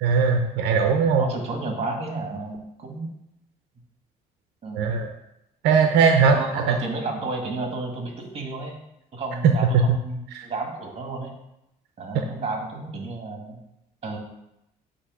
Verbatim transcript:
À, ngại đủ đúng Có không? chỗ chỗ nhiều quá cái là cũng ừ. À. thế thế hả? có có thể tìm đến lắm tôi kiểu như là tôi tôi bị tự ti luôn ấy, tôi không nhà tôi không dám rủ nó luôn ấy. Đấy, lúc nào cũng kiểu như là ừ.